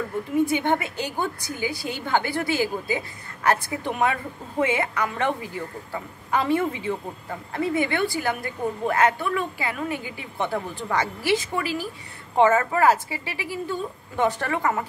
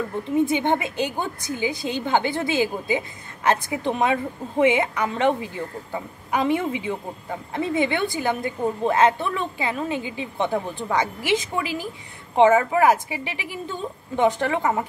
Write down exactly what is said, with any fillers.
বলবো তুমি যেভাবে এগোচ্ছিলে সেইভাবে যদি এগোতে আজকে তোমার হয়ে আমরাও ভিডিও করতাম, আমিও ভিডিও করতাম। আমি ভেবেও ছিলাম যে করব, এত লোক কেন নেগেটিভ কথা বলছো, ভাগ্যিস করিনি। করার পর আজকের ডেটে কিন্তু দশটা লোক আমাকে